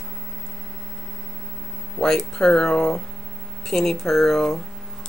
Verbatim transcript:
white pearl, penny pearl,